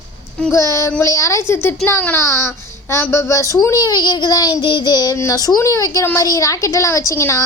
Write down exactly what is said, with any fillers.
உங்கள் உங்களை யாராச்சும் திட்டினாங்கண்ணா இப்போ இப்போ சூனியம் வைக்கிறதுக்கு தான் இந்த இது நான் சூனியம் வைக்கிற மாதிரி ராக்கெட்டெல்லாம் வச்சிங்கண்ணா